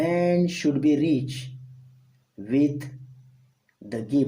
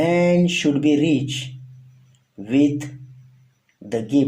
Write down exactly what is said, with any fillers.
Man should be rich with the gift